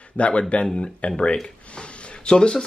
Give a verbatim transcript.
that would bend and break. So this is